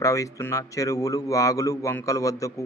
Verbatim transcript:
ప్రవహిస్తున్న చెరువులు వాగులు వంకలు వద్దకు